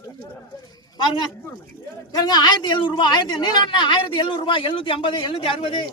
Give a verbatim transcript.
பாருங்க, ஆயிரத்தி எழுநூறு ரூபாய், ஆயிரத்தி நீல ஆயிரத்தி எழுநூறு ரூபாய், எழுநூத்தி ஐம்பது, எழுநூத்தி அறுபது,